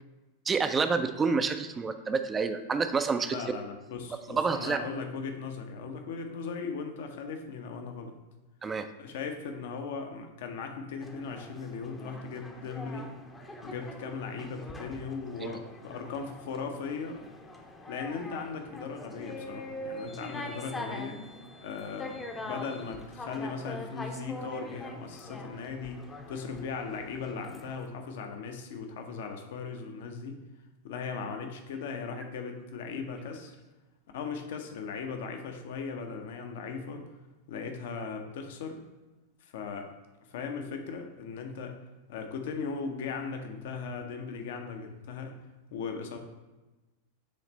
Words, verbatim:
دي أغلبها بتكون مشاكل في مرتبات العيلة، عندك مثلًا مشكلة ال لا، لا، بُص، بُص، سببها أنا طلع هاقول لك وجهة نظري، هاقول لك وجهة نظري وأنت خالفني لو أنا غلط. تمام، شايف إن هو م كان معاك مئتين واتنين وعشرين مليون رُحت جِبت ديمبلي وجِبت كام لعيبة كوتينيو جميل، وبأرقام خرافية، لإن أنت عندك إدارة غبية بصراحة، يعني أنت عندك إدارة غبية. two ninety-seven. They're آآ here about بدل ما talking تخلّي about مثلًا the high الفلوس دي school تطوّر بيها here. مؤسسات Yeah. النادي، تصرف بيها على اللعيبة اللي عندها وتحافظ على ميسي وتحافظ على سواريز والناس دي، لا هي ما عملتش كده، هي راحت جابت لعيبة كسر أو مش كسر، لعيبة ضعيفة شوية بدنيًا ضعيفة، لقيتها بتخسر. ف فاهم الفكرة؟ إن أنت آآ كوتينيو جِه عندك انتهى، ديمبلي جِه عندك انتهى، والإصابات